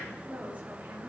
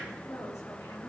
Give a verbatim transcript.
No, it's not.